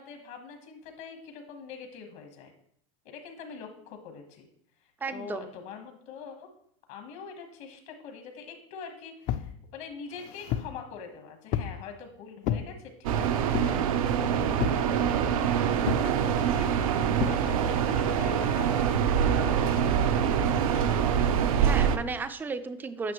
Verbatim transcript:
আমাদের ভাবনা চিন্তাটাই কিরকম নেগেটিভ হয়ে যায়। এটা কিন্তু আমি লক্ষ্য করেছি। তো একদম। তোমার মতো আমিও এটা চেষ্টা করি যাতে একটু আর কি মানে নিজেকেই ক্ষমা করে দেওয়া, যে হ্যাঁ হয়তো ভুল হয়ে গেছে, ঠিক আছে, হ্যাঁ, মানে আসলেই তুমি ঠিক বলেছো।